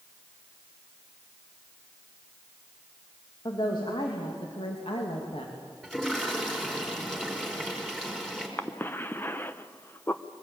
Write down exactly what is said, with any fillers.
Of those I have, the kinds I like best.